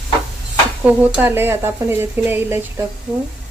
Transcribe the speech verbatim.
सुकं होत आलंय. आता आपण ह्याच्यात की नाही इलायची टाकू.